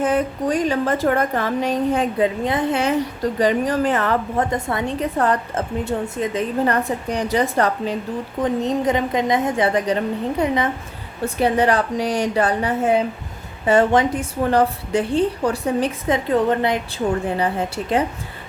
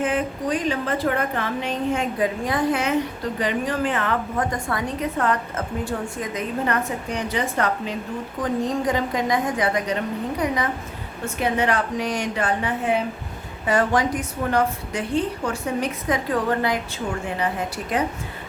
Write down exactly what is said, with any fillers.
है, कोई लंबा चौड़ा काम नहीं है। गर्मियां हैं तो गर्मियों में आप बहुत आसानी के साथ अपनी जो सी दही बना सकते हैं। जस्ट आपने दूध को नीम गर्म करना है, ज़्यादा गर्म नहीं करना। उसके अंदर आपने डालना है वन टीस्पून ऑफ दही और उसे मिक्स करके ओवरनाइट छोड़ देना है, ठीक है।